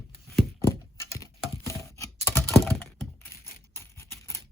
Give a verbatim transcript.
(no speech)